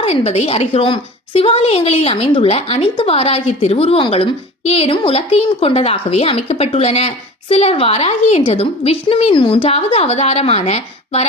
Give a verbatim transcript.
என்பதை அறிகிறோம். சிவாலயங்களில் அமைந்துள்ள அனைத்து வாராகி திருவுருவங்களும் ஏறும் உலக்கையும் கொண்டதாகவே அமைக்கப்பட்டுள்ளன. சிலர் வாராகி என்றதும் விஷ்ணுவின் மூன்றாவது அவதாரமான